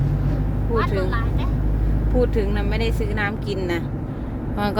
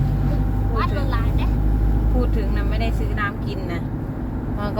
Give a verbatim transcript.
พูดถึงพูดถึงนะไม่ได้ซื้อน้ำกินนะมันก็